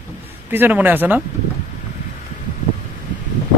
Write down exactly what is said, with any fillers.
পিছনে মনে আছে না?